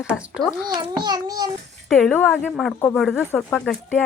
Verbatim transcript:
first ತೆಳುವಾಗಿ ಮಾಡ್ಕೋಬಾರ್ದು, ಸ್ವಲ್ಪ ಗಟ್ಟಿಯಾಗಿ